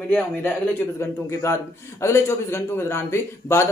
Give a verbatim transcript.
media उम्मीद है अगले चौबीस घंटों के बाद अगले चौबीस घंटों के दौरान भी बादल